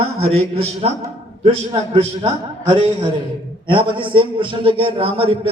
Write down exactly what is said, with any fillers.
હરે કૃષ્ણ કૃષ્ણ કૃષ્ણ હરે હરે. એના પછી સેમ કૃષ્ણ જગ્યાએ રામ રિપ્લેસ